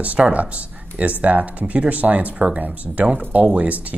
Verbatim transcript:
startups is that computer science programs don't always teach